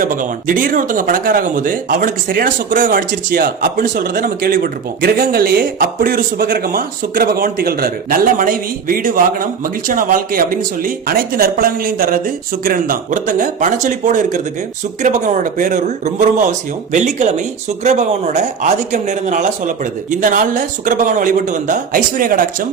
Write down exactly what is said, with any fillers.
பகவான். திடீர்னு ஒருத்தங்க பணக்காராகும் போது அவனுக்கு சரியான சுக்கிரகம் அடிச்சிருச்சியா அப்படின்னு சொல்றதை நம்ம கேள்விப்பட்டிருப்போம். கிரகங்கள்லயே அப்படி ஒரு சுபகிரகமா சுக்கிர பகவான் திகழ்றாரு. நல்ல மனைவி, வீடு, வாகனம், மகிழ்ச்சியான வாழ்க்கை அப்படின்னு சொல்லி அனைத்து நற்பலன்களையும் தர்றது சுக்கிரன் தான். ஒருத்தங்க பணச்செழிப்போடு இருக்கிறதுக்கு சுக்கிர பகவானோட பேரருள் ரொம்ப ரொம்ப அவசியம். வெள்ளிக்கிழமை சுக்கிர பகவானோட ஆதிக்கம் நிறைந்த நாளா சொல்லப்படுது. இந்த நாள்ல சுக்கிர பகவான் வழிபட்டு வந்தா ஐஸ்வர்ய கடாட்சம்